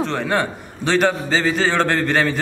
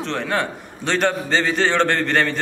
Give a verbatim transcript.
हैन दुईटा बेबी थियो एउटा बेबी बिरामी थियो